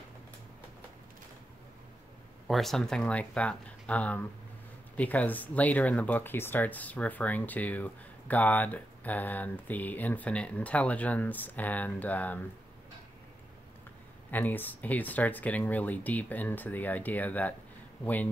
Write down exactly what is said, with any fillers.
or something like that. Um, because later in the book he starts referring to God and the infinite intelligence, and um, and he's, he starts getting really deep into the idea that when